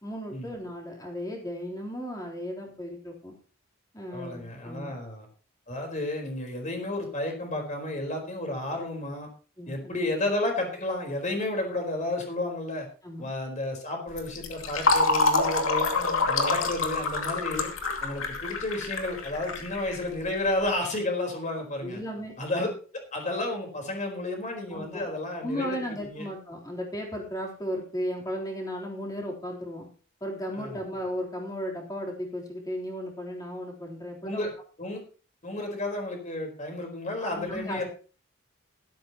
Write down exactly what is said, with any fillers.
மூணு டூ ம். நாலு அதே தினமும் அதே தான் போயிட்டுருக்கும். அ பரவால்லங்க. ஆனா, ஆமா. அதாவது நீங்க எதையுமே ஒரு தயக்கம் பார்க்காம எல்லாத்தையும் ஒரு ஆர்வமா, ம். எப்படி எத எதெல்லாம் கத்துக்கலாம், எதையுமே விடக்கூடாது. அதாவது சொல்லுவாங்கல்ல, வ ஆமா. அந்த சாப்பிடுற விஷயத்துல பறக்கிறது, ஊர்றது, நடக்கிறது அந்த மாதிரி உங்களுக்கு பிடிச்ச விஷயங்கள், அதாவது சின்ன வயசுல நிறைவேறாத ஆசைகள்லாம் சொல்லுவாங்க பாருங்க. எல்லாமே. அதெல் அதெல்லாம் உங்க பசங்க மூலியமா நீங்க வந்து ஆமா. அதெல்லாம் சும்மாவே நாங்க இருக்க நிறைவேத்திருக்கீங்க. மாட்டோம். அந்த பேப்பர் கிராஃப்ட் ஒர்க்கு என் குழந்தைங்க நானும் மூணு பேரும் உட்காந்துருவோம். ஒரு கம்மு ஆ. டப்பா ஒரு கம்மோட டப்பாவோட தூக்கி வச்சுக்கிட்டு, நீ ஒண்ணு பண்ணு, நான் ஒண்ணு பண்றேன். உங்க இப்படிதான் உட்காந்து தூங் தூங்குறதுக்காக உங்களுக்கு டைம் இருக்குங்களா? இல்ல அந்த நாங்க டைம்லயே